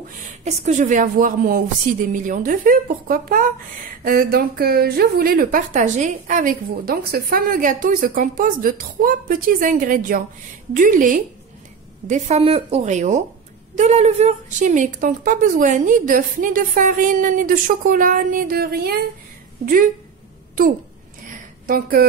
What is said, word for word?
Est-ce que je vais avoir moi aussi des millions de vues? Pourquoi pas? euh, Donc, euh, je voulais le partager avec vous. Donc, ce fameux gâteau, il se compose de trois petits ingrédients. Du lait, des fameux Oreos, de la levure chimique. Donc, pas besoin ni d'œufs, ni de farine, ni de chocolat, ni de rien du tout. Donc, euh,